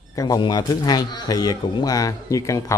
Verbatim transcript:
Căn phòng thứ hai thì cũng như căn phòng